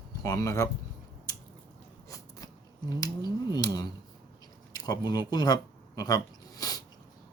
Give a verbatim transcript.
หอมนะครับขอบคุณขอบคุณครับนะครับ